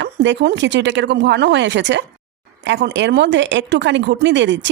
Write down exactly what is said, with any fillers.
দেখুন খিচুড়িটা কীরকম ঘন হয়ে এসেছে। এখন এর মধ্যে একটুখানি ঘুটনি দিয়ে দিচ্ছি।